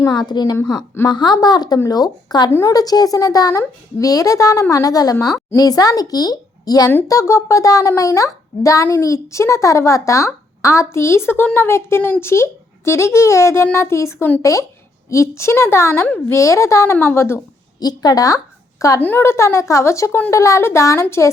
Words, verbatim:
మాత్రే నమః. మహాభారతంలో కర్ణుడు చేసిన దానం వేరే దానం అనగలమా? నిజానికి ఎంత గొప్ప దానమైనా దానిని ఇచ్చిన తర్వాత ఆ తీసుకున్న వ్యక్తి నుంచి తిరిగి ఏదైనా తీసుకుంటే ఇచ్చిన దానం వేరే దానం అవ్వదు. ఇక్కడ కర్ణుడు తన కవచకుండలాలు దానం చేస్తాడు.